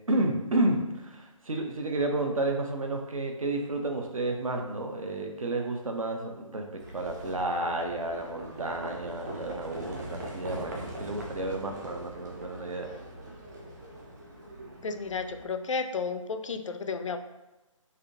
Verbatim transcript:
Sí, sí te quería preguntar es más o menos qué, qué disfrutan ustedes más, ¿no? Eh, ¿qué les gusta más respecto a la playa, la montaña, la laguna, la sierra? ¿Qué les gustaría ver más para más o menos tener una idea? Pues mira, yo creo que de todo un poquito, porque digo, mi